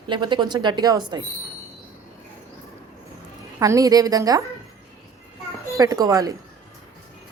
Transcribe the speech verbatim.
లేకపోతే కొంచెం గట్టిగా వస్తాయి. అన్నీ ఇదే విధంగా పెట్టుకోవాలి.